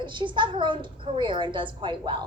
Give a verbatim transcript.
She's got her own career and does quite well.